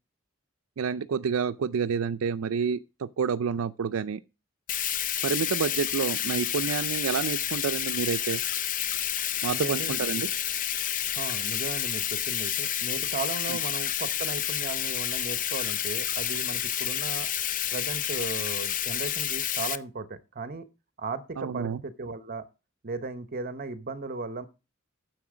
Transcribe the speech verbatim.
ఇలాంటి కొద్దిగా, కొద్దిగా లేదంటే మరీ తక్కువ డబ్బులున్నప్పుడు గాని, పరిమిత బడ్జెట్‌లో నైపుణ్యాన్ని ఎలా నేర్చుకుంటారండి మీరైతే? మాతో అంటే అండి పంచుకుంటారండి? ఆ! నిజమే అండి మీరు చెప్పిందైతే. నేటి కాలంలో హ్మ్. మనం కొత్త నైపుణ్యాలను ఏమన్నా నేర్చుకోవాలంటే, అది మనకిప్పుడున్న ప్రెజెంట్ జనరేషన్‌కి చాలా ఇంపార్టెంట్. కానీ ఆర్థిక అవును. పరిస్థితి వల్ల, లేదా ఇంకేదన్నా ఇబ్బందుల వల్ల